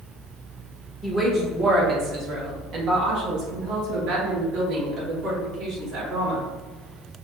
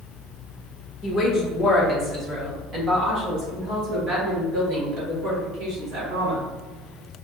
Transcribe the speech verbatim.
He waged war against Israel, and Baasha was compelled to abandon the building of the fortifications at Ramah.